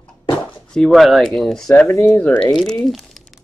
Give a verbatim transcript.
See what, like in the seventies or eighties?